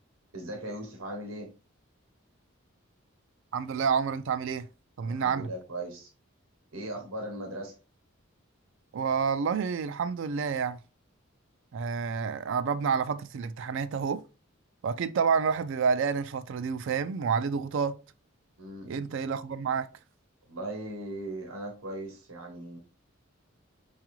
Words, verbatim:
ازيك يا يوسف عامل ايه؟ الحمد لله يا عمر، انت عامل ايه؟ طمنا الحمد عنك. لله كويس. ايه اخبار المدرسة؟ والله الحمد لله يعني. آه قربنا على فترة الامتحانات اهو. واكيد طبعا الواحد بيبقى قلقان الفترة دي وفاهم وعليه ضغوطات. امم انت ايه الاخبار معاك؟ والله انا كويس يعني.